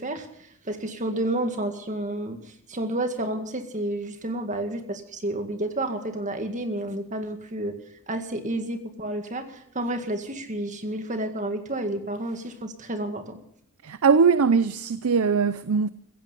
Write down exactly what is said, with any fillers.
faire. Parce que si on demande, enfin, si on, si on doit se faire rembourser, c'est justement bah, juste parce que c'est obligatoire. En fait, on a aidé, mais on n'est pas non plus euh, assez aisé pour pouvoir le faire. Enfin bref, là-dessus, je suis, je suis mille fois d'accord avec toi. Et les parents aussi, je pense, c'est très important. Ah oui, oui, non, mais si t'es euh,